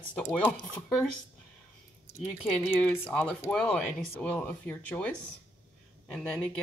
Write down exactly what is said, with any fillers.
the oil first. You can use olive oil or any oil of your choice, and then it gets